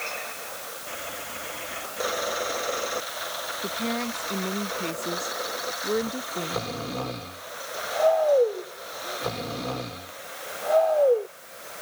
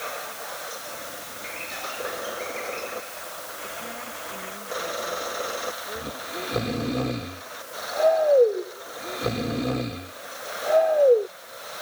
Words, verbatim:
The parents, in many cases, were indifferent.